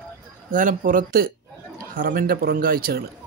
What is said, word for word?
എന്നാലും പുറത്ത് ഹറമിൻ്റെ പുറം കാഴ്ചകൾ